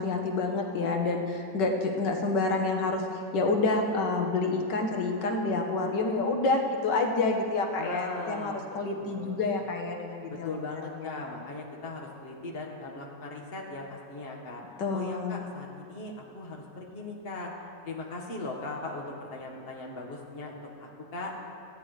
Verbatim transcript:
hati-hati banget ya dan nggak ju nggak sembarang yang harus, ya udah, eee, beli ikan, cari ikan, beli akuarium, ya udah gitu aja gitu ya, Kak, ya. Berarti yang harus Ah. teliti juga ya, Kak, ya dengan Betul banget, detail-detailnya. Kak, makanya kita harus teliti dan, eee, melakukan riset ya pastinya, Kak. Oh ya, Kak, Betul. saat ini aku harus pergi nih, Kak. Terima kasih loh, Kak, untuk pertanyaan-pertanyaan bagusnya untuk aku, Kak.